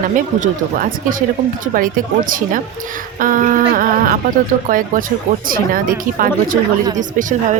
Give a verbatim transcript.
নামে পুজো দেবো। আজকে সেরকম কিছু বাড়িতে করছি না, আপাতত কয়েক বছর করছি না, দেখি পাঁচ বছর হলে যদি স্পেশালভাবে